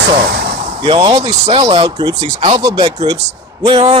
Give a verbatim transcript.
So, you know, all these sellout groups, these alphabet groups, where are